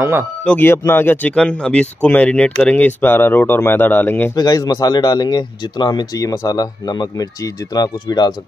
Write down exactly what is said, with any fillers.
लोग ये अपना आ गया चिकन। अभी इसको मैरिनेट करेंगे, इस पे अरारोट और मैदा डालेंगे, इस पे गाइस मसाले डालेंगे जितना हमें चाहिए मसाला, नमक मिर्ची जितना कुछ भी डाल सकते